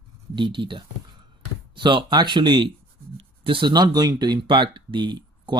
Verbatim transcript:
d theta. So actually, this is not going to impact the